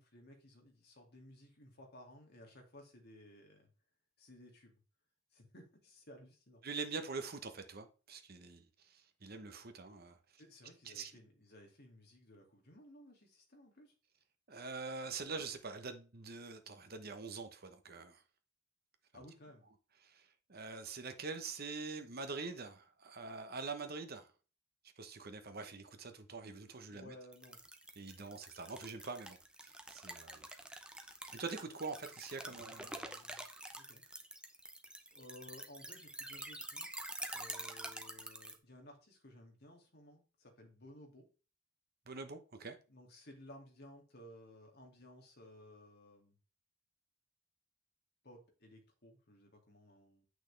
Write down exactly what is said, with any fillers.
Les mecs, ils, ils sortent des musiques une fois par an et à chaque fois, c'est des, c'est des tubes. C'est hallucinant. Lui, il aime bien pour le foot, en fait, tu vois? Puisqu'il il aime le foot, hein. euh. C'est vrai qu'ils avaient, fait une- ils avaient fait une musique de la Coupe du Monde, non, Magic System en plus? Euh, celle-là, je sais pas, elle date de attends, elle date d'il y a onze ans, tu vois? Donc, heu, ça fait un Ah oui, petit quand même. moment. Heu, c'est laquelle? C'est Madrid, heu, à la Madrid? Je sais pas si tu connais, enfin bref, il écoute ça tout le temps, il veut tout le temps que je lui la mette Ouais, non. et il danse et cetera. Non, que j'aime pas, mais bon, c'est, heu, et toi, tu quoi, en fait? Qu'est-ce qu'il y a comme, heu Hem, OK. Heu, en vrai, j'écoute un peu de tout. Heu, il y a un artiste que j'aime bien en ce moment, qui s'appelle Bonobo. Bonobo? OK. Donc c'est de l'ambiante, heu, ambiance, hem, pop, électro, je sais pas comment